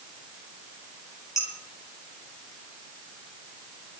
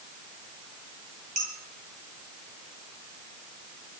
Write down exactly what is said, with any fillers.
(no speech)